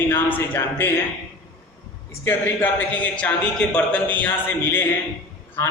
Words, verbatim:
नाम से जानते हैं। इसके अतिरिक्त आप देखेंगे चांदी के बर्तन भी यहाँ से मिले हैं।